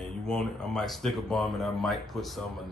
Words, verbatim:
and you want it, I might stick a bomb and I might put some